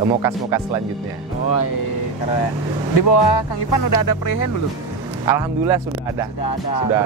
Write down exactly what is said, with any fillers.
Mokas-mokas selanjutnya. Woi, keren. Di bawah Kang Ivan udah ada prehend belum? Alhamdulillah sudah ada. Sudah ada. Sudah